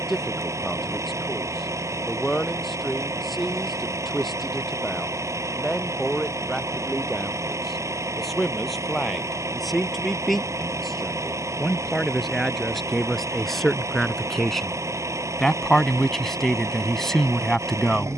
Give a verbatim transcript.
difficult part of its course. The whirling stream seized and twisted it about, and then bore it rapidly downwards. The swimmers flagged and seemed to be beaten in the struggle. One part of his address gave us a certain gratification. That part in which he stated that he soon would have to go.